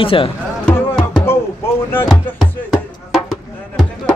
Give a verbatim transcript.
انت